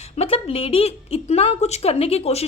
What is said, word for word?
मतलब लेडी इतना कुछ करने की कोशिश